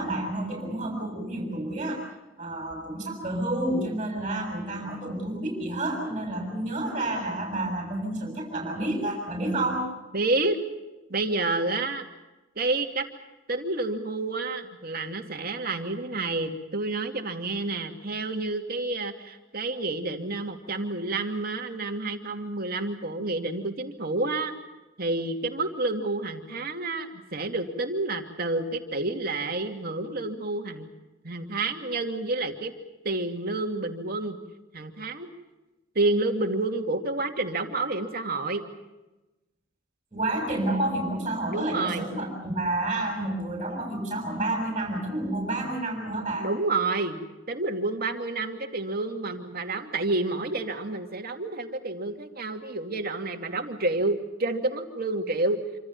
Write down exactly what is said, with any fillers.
bạn thôi chứ cũng hơn tôi cũng nhiều tuổi á, à, cũng sắp cỡ hưu, cho nên là người ta hỏi tôi tôi không biết gì hết, nên là tôi nhớ ra là bà làm bên nhân sự chắc là bà biết á, bà biết không? Biết. Bây giờ á cái cách tính lương hưu á là nó sẽ là như thế này, tôi nói cho bà nghe nè. Theo như cái cái nghị định một trăm mười lăm á, năm hai không một lăm của nghị định của chính phủ á, thì cái mức lương hưu hàng tháng á sẽ được tính là từ cái tỷ lệ hưởng lương hưu hàng hàng tháng nhân với lại cái tiền lương bình quân hàng tháng, tiền lương bình quân của cái quá trình đóng bảo hiểm xã hội. Quá trình đóng bảo hiểm xã hội đúng rồi, mà một người đóng bảo hiểm xã hội ba mươi năm là tính bình quân ba mươi năm luôn đó bà. Đúng rồi, tính bình quân ba mươi năm cái tiền lương mà bà đóng, tại vì mỗi giai đoạn mình sẽ đóng theo cái tiền lương khác nhau. Ví dụ giai đoạn này bà đóng một triệu trên cái mức lương một triệu,